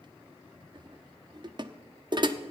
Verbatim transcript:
(no speech)